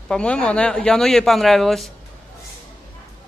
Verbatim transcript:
По-моему, она, оно ей понравилось.